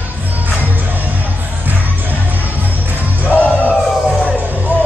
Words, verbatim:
(no speech)